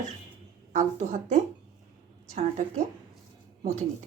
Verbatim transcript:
আলতো হাতে ছানাটাকে মথে নিতে।